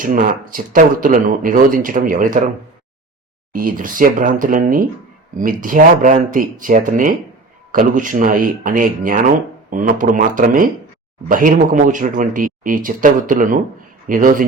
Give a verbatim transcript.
చిన్న చిత్తవృత్తులను నిరోధించడం ఎవరితరం? ఈ దృశ్యభ్రాంతులన్నీ మిథ్యాభ్రాంతి చేతనే కలుగుచున్నాయి అనే జ్ఞానం ఉన్నప్పుడు మాత్రమే బహిర్ముఖమవుచున్నటువంటి ఈ చిత్తవృత్తులను నిరోధించ